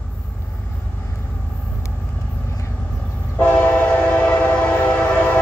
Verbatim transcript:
(no speech)